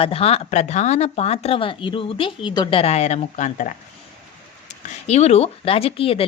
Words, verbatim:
ಪ್ರಧಾ ಪ್ರಧಾನ ಪಾತ್ರ ಇರುವುದೇ ಈ ದೊಡ್ಡ ರಾಯರ ಮುಖಾಂತರ. ಇವರು ರಾಜಕೀಯದಲ್ಲಿ